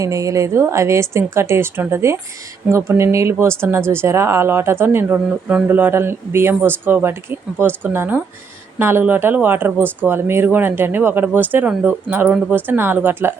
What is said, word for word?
నేను వేయలేదు, అవి వేస్తే ఇంకా టేస్ట్ ఉంటుంది. ఇంకొప్పుడు నేను నీళ్ళు పోస్తున్నా చూసారా, ఆ లోటాతో నేను రెండు రెండు లోటాలు బియ్యం పోసుకోబట్టికి పోసుకున్నాను. నాలుగు లోటాలు వాటర్ పోసుకోవాలి. మీరు కూడా అంటే అండి, ఒకటి పోస్తే రెండు రెండు పోస్తే నాలుగు అట్లా